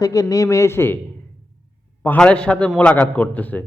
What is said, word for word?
থেকে নেমে এসে পাহাড়ের সাথে মোলাকাত করতেছে।